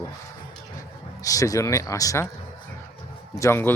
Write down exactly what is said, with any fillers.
সেজন্যে আসা, জঙ্গল